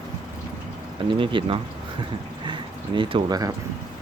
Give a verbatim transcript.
อันนี้ไม่ผิดเนาะ อันนี้ถูกแล้วครับ